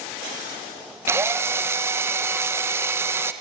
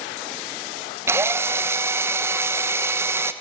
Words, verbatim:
(no speech)